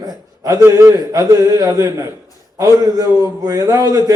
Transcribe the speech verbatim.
அது அது அது என்ன அவர் ஏதாவது